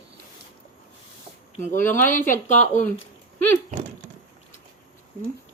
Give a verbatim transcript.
Ang gulang nga yan siya kaon. Hmm. Hmm.